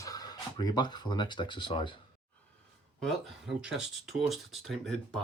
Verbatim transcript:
bring you back for the next exercise. Well, no chest toast, it's time to hit back.